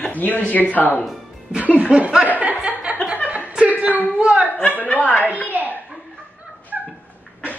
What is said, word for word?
Use your tongue. What? To do what? Open wide. Eat it.